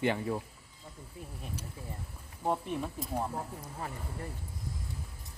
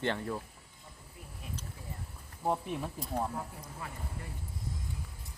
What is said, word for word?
เปียงอยู่บ่ปิ้งแห้งๆจังซี่บ่ปิ้งมันสิหอมบ่ปิ้งหอมๆนี่เลย